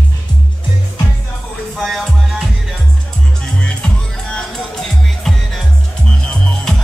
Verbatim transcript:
Fire.